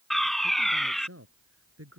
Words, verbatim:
Taken by itself, the